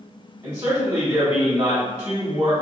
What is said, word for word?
And certainly there be not two more